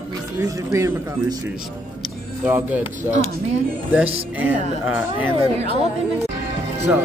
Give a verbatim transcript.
Reese's peanut butter cup. Reese's. They're all good. So oh, man. This and yeah. uh, and the. So